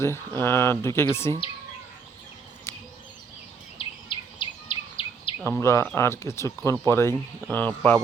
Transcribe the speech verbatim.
ঢুকে গেছি। আমরা আর কিছুক্ষণ পরেই পাব